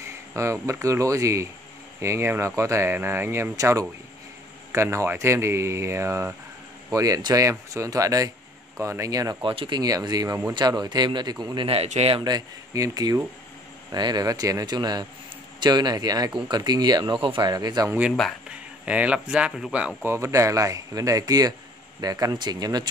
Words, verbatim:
uh, bất cứ lỗi gì thì anh em là có thể là anh em trao đổi, cần hỏi thêm thì uh, gọi điện cho em, số điện thoại đây. Còn anh em là có chút kinh nghiệm gì mà muốn trao đổi thêm nữa thì cũng liên hệ cho em đây, nghiên cứu đấy để phát triển. Nói chung là chơi này thì ai cũng cần kinh nghiệm, nó không phải là cái dòng nguyên bản đấy, lắp ráp thì lúc nào cũng có vấn đề này vấn đề kia để căn chỉnh cho nó